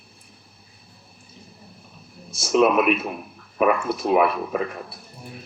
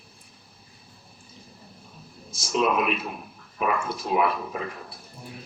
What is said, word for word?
Assalamu alaikum warahmatullahi wabarakatuh.